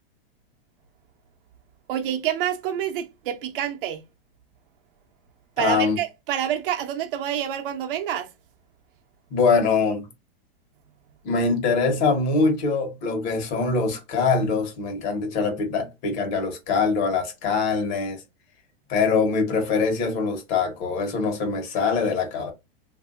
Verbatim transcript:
Oye, ¿y qué más comes de de picante? Para ver Am, qué para ver qué a dónde te voy a llevar cuando vengas. bueno, me interesa mucho lo que son los caldos. Me encanta echarle pita- picante a los caldos, a las carnes, pero mi preferencia son los tacos. Eso no se me sale de la cabeza.